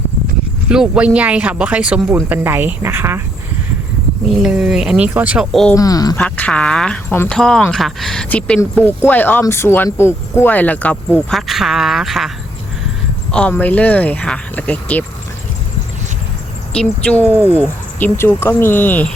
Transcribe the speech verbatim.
ลูกใบใหญ่ค่ะบ่ค่อยสมบูรณ์ปานใดนะคะนี่เลยอันนี้ก็ชะอมผักขาหอมทองค่ะที่เป็นปลูกกล้วยอ้อมสวนปลูกกล้วยแล้วก็ปลูกผักขาค่ะอ้อมไว้เลยค่ะแล้วก็เก็บกิมจูกิมจูก็มี